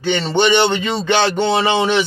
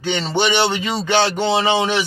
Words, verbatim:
then whatever you got going on is